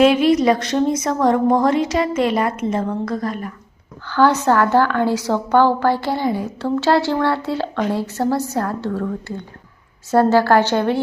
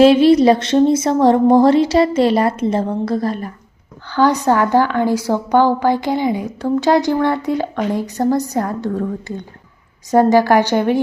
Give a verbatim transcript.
देवी लक्ष्मीसमोर मोहरीच्या तेलात लवंग घाला. हा साधा आणि सोपा उपाय केल्याने तुमच्या जीवनातील अनेक समस्या दूर होतील. संध्याकाळच्या वेळी